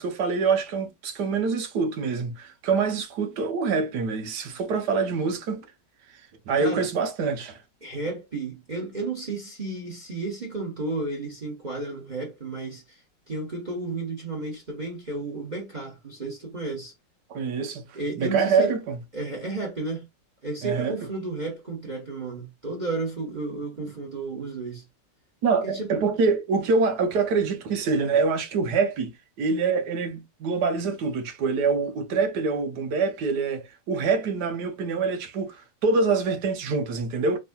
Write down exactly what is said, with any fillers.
que eu falei, eu acho que é um dos que eu menos escuto mesmo. O que eu mais escuto é o rap, velho. Se for pra falar de música, aí eu Cara, conheço bastante. rap, eu, eu não sei se, se esse cantor ele se enquadra no rap, mas tem o que eu tô ouvindo ultimamente também, que é o B K. Não sei se tu conhece. Conheço. E- Eu não B K é sei rap, se pô. é, é rap, né? Eu É sempre rap. confundo rap com trap, mano. Toda hora eu, fu- eu, eu confundo os dois. Não, Porque, é é tipo, porque o que eu, o que eu acredito que seja, né? Eu acho que o rap, ele, é, ele globaliza tudo. Tipo, ele é o, o trap, ele é o boom bap, ele é... O rap, na minha opinião, ele é tipo todas as vertentes juntas, entendeu?